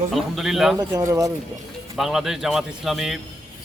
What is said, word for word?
আলহামদুলিল্লাহ বাংলাদেশ জামাত ইসলামী